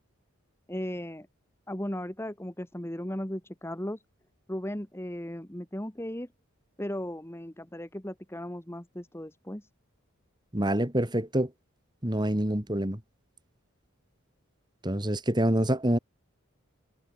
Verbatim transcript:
Eh, ah, bueno, ahorita como que hasta me dieron ganas de checarlos. Rubén, eh, me tengo que ir, pero me encantaría que platicáramos más de esto después. Vale, perfecto. No hay ningún problema. Entonces, que tengan un,